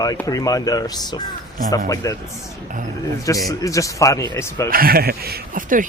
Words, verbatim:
Like reminders of stuff uh-huh. like that. It's, uh, it's just okay. it's just funny, I suppose. After